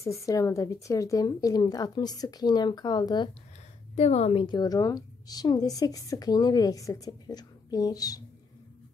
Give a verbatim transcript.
Sıramı da bitirdim. Elimde altmış sık iğnem kaldı. Devam ediyorum. Şimdi sekiz sık iğne bir eksilti yapıyorum. bir